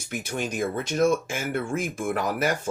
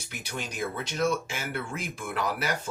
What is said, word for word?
between the original and the reboot on Netflix.